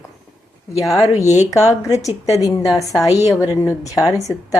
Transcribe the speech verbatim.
ಯಾರು ಏಕಾಗ್ರ ಚಿತ್ತದಿಂದ ಸಾಯಿಯವರನ್ನು ಧ್ಯಾನಿಸುತ್ತಾ